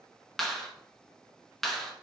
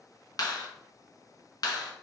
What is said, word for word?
(no speech)